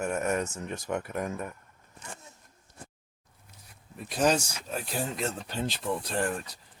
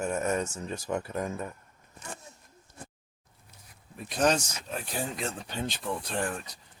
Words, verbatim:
better airs than just work around it. Because I can't get the pinch bolt out,